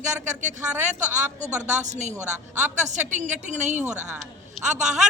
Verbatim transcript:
घर करके खा रहे हैं तो आपको बर्दाश्त नहीं हो रहा, आपका सेटिंग गेटिंग नहीं हो रहा है। आप बाहर